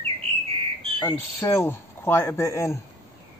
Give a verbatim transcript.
and fill quite a bit in.